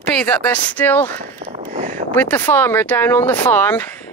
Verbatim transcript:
be that they're still with the farmer down on the farm.